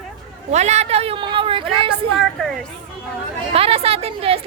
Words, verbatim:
Wala daw yung mga workers. Wala pang workers. Para sa atin, girls,